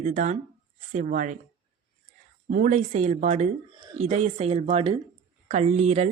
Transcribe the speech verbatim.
இதுதான் செவ்வாழை. மூளை செயல்பாடு, இதய செயல்பாடு, கல்லீரல்,